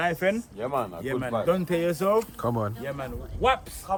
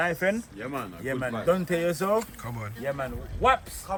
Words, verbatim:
Hi, friend. Yeah, man. Yeah, man. Don't tell yourself. Come on. Yeah, man. Waps.